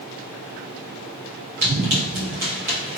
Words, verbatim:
(no speech)